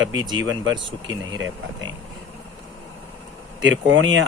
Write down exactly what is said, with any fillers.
कभी जीवन भर सुखी नहीं रह पाते हैं। त्रिकोणीय